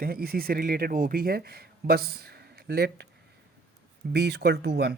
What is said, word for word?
सकते हैं, इसी से रिलेटेड वो भी है। बस late B equal to one,